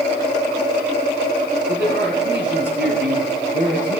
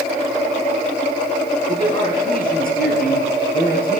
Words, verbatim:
But there are occasions, Kirby, where I